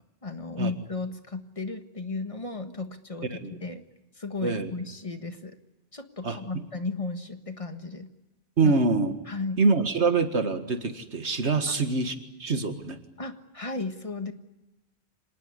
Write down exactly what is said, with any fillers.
あの、おはい。水を使ってるっていうのも特徴ええ。的で、すごい美味ええ。しいです。ちょっと変あ、ん。わった日本酒って感じで。うなん。はい。今調べたら出てきて、白あ。杉酒造ね。あ、はい、そうで